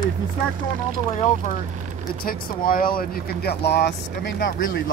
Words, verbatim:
If you start going all the way over, it takes a while and you can get lost. I mean, not really lost.